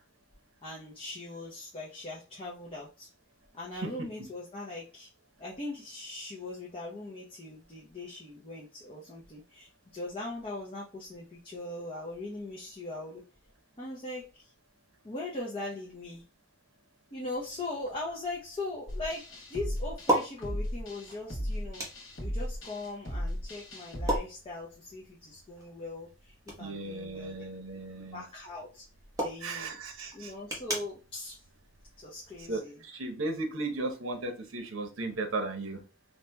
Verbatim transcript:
and she was like she had traveled out, and her roommate was not like, I think she was with her roommate till the day she went or something. It was that one that was not posting a picture. I will really miss you. I would. I was like, where does that leave me? You know. So I was like, so like this whole friendship of a thing was just, you know, you just come and check my lifestyle to see if it is going well, if I'm doing well, then Yeah. back out. Then you, you know. So it was So crazy. she basically just wanted to see if she was doing better than you.